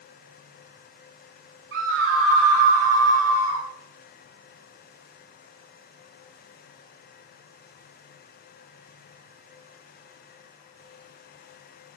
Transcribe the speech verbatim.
(no speech)